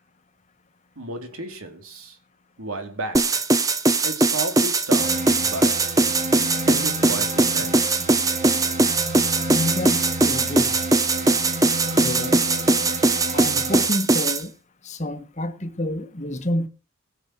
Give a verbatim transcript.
Meditations while back. It's powerful stuff, but can be quite intense. Yes, it is. So I'm hoping for some practical wisdom.